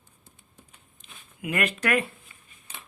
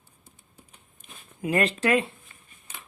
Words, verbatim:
next